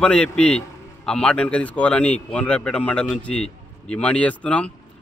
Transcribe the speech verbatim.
చెప్పి ఆ మాట వెనక తీసుకోవాలని కోనరావుపేట మండలం నుంచి డిమాండ్ చేస్తున్నాం.